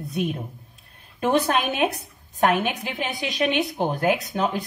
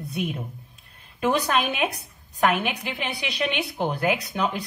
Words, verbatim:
zero. two sin x, sin x differentiation is cos x. Now its